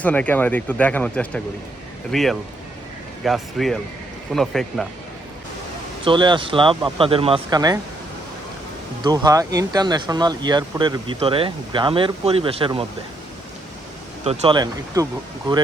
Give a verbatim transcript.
পিছনের ক্যামেরা দিয়ে একটু দেখানোর চেষ্টা করি, রিয়েল গাছ, রিয়েল, কোনো ফেক না। চলে আসলাম আপনাদের মাঝখানে দোহা ইন্টারন্যাশনাল এয়ারপোর্টের ভিতরে গ্রামের পরিবেশের মধ্যে। তো চলেন একটু ঘুরে